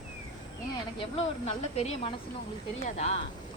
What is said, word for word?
ஏங்க எனக்கு எவ்வளோ ஒரு நல்ல பெரிய மனசுன்னு உங்களுக்கு தெரியாதா?